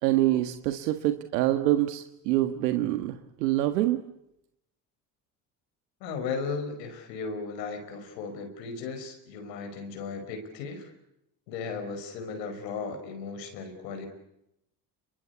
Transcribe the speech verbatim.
Any specific albums you've been loving? Ah, well, if you like uh, Phoebe Bridges, you might enjoy Big Thief. They have a similar raw emotional quality.